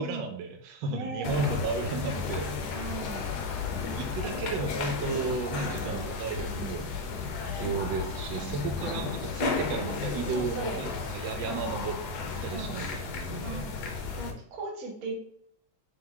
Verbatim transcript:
村なんで、日本とかあるんなくて、行くだけでも本当、時間かかるそうですし、そこからまた次からまた移動まで山登ったりしないといけないので。高知って